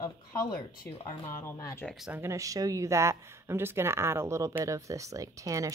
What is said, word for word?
of color to our model magic. So I'm going to show you that. I'm just going to add a little bit of this like tannish